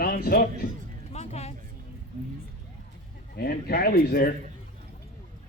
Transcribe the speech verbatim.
Don's hooked. Come on, Kai. And Kylie's there.